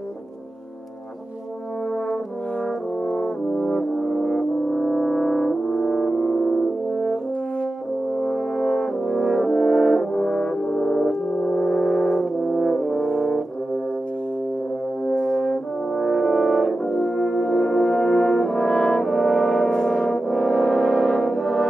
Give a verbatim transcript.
(no speech)